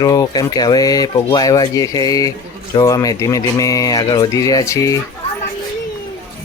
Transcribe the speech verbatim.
તો કેમ કે હવે પગવા આવ્યા જે છે તો અમે ધીમે ધીમે આગળ વધી રહ્યા છીએ।